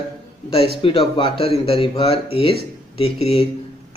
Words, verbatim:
the speed of water in the river is decreased.